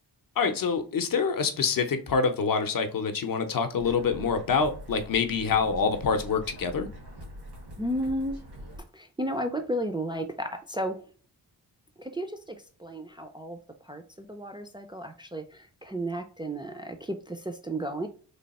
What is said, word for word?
All right, so is there a specific part of the water cycle that you want to talk a little bit more about, like maybe how all the parts work together? Mm, you know, I would really like that. So, could you just explain how all of the parts of the water cycle actually connect and uh, keep the system going?